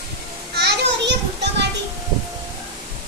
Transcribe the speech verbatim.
आज हो रही है भुट्टा पार्टी।